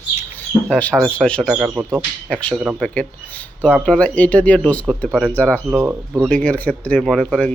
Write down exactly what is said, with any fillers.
সাড়ে ছয়শো টাকার মতো একশো গ্রাম প্যাকেট। তো আপনারা এইটা দিয়ে ডোজ করতে পারেন যারা হলো ব্রুডিংয়ের ক্ষেত্রে মনে করেন